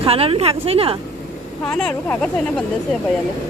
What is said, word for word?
खानाहरू खाएको छैन खानाहरू खाएको छैन भन्दैछ भैयाले